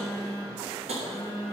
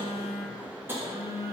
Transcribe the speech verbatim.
(no speech)